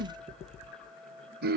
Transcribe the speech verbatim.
(no speech)